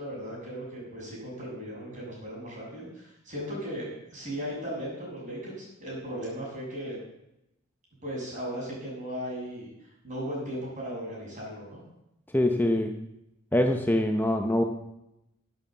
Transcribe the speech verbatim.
la verdad, creo que pues sí contribuyeron que nos fuéramos rápido. Siento que sí hay talento en los Lakers. El problema fue que pues ahora sí que no hay, no hubo el tiempo para organizarlo, ¿no? Sí, sí, eso sí, no, no